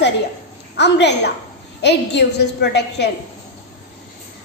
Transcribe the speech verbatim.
Umbrella. It gives us protection.